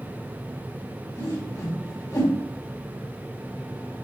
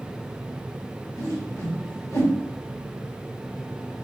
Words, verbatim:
(no speech)